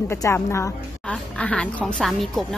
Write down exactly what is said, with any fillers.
ประจำนะคะอาหารของสามีกบนะ